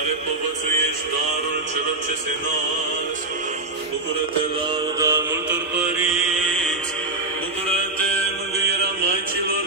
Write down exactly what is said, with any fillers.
care povățuiești darul celor ce se nasc. Bucură-te, lauda multor părinți, bucură-te, mângâierea Maicilor